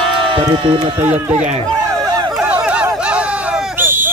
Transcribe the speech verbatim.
ಪರಿಪೂರ್ಣತೆಯೊಂದಿಗೆ